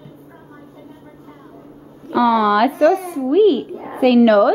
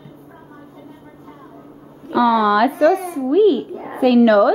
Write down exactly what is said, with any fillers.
Aw, it's so sweet. Yeah. Say nose.